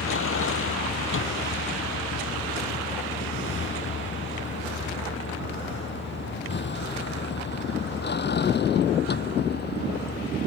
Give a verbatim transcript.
(no speech)